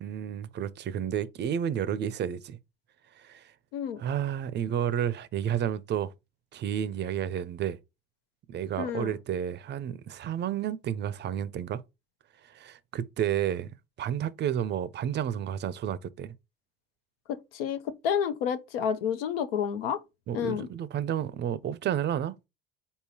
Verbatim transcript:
음, 그렇지. 근데 게임은 여러 개 있어야 되지. 응, 아, 이거를 얘기하자면 또 긴 이야기가 되는데, 내가 응, 어릴 때 한 삼 학년 때인가 사 학년 때인가? 그때 반 학교에서 뭐 반장 선거 하잖아, 초등학교 때. 그치. 그때는 그랬지. 아, 요즘도 그런가? 뭐 응. 요즘도 반장 뭐 뽑지 않을라나?